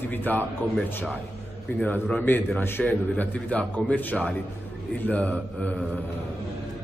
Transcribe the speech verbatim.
attività commerciali. Quindi naturalmente nascendo delle attività commerciali il, eh,